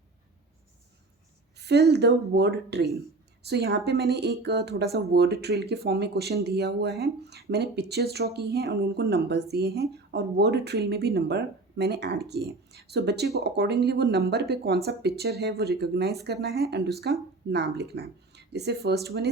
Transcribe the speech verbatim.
Fill the word trail. सो यहाँ पे मैंने एक थोड़ा सा वर्ड ट्रेल के फॉर्म में क्वेश्चन दिया हुआ है। मैंने पिक्चर्स ड्रॉ की हैं और उनको नंबर्स दिए हैं और वर्ड ट्रेल में भी नंबर मैंने ऐड किए हैं। सो so, बच्चे को अकॉर्डिंगली वो नंबर पे कौन सा पिक्चर है वो रिकॉग्नाइज करना है एंड उसका नाम लिखना है। जैसे फर्स्ट वन